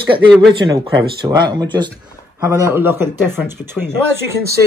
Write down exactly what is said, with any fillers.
Let's get the original crevice tool out and we'll just have a little look at the difference between them. So as you can see,